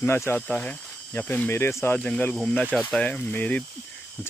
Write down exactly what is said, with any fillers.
घूमना चाहता है या फिर मेरे साथ जंगल घूमना चाहता है, मेरी